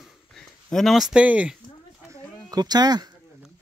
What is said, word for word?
नमस्ते, खूप छान।